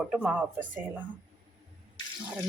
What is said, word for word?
போட்டு மாவை பிசையலாம்.